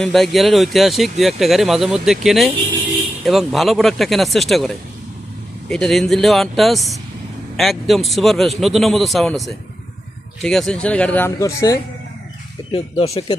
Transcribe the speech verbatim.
Bike gallery ঐতিহাসিক দুই একটা গাড়ি মাঝে মধ্যে কেনে এবং ভালো প্রোডাক্টটা কেনার চেষ্টা করে। এটার ইঞ্জিনটাও আনটাচ, একদম সুপার ফ্রেশ, নতুনের মতো সাউন্ড আছে। ঠিক আছে, ইনশাআল্লাহ গাড়ি রান করছে। একটু দর্শককে